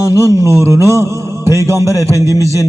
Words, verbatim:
Onun nurunu Peygamber Efendimizin